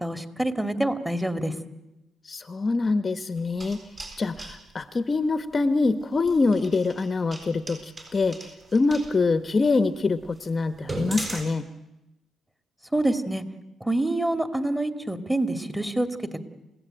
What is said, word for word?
蓋をしっかり止めても大丈夫です。そうなんですね。じゃあ、空き瓶の蓋にコインを入れる穴を開けるときって、うまくきれいに切るコツなんてありますかね？そうですね。コイン用の穴の位置をペンで印をつけて